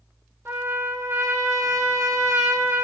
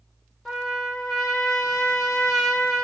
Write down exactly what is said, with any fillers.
(no speech)